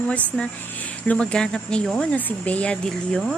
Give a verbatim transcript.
na lumaganap ngayon na si Bea De Leon.